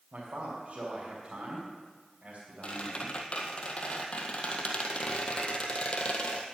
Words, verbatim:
My father, shall I have time? Asked the dying man.